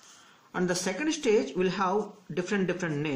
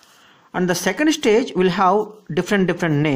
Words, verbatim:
And the second stage will have different different names.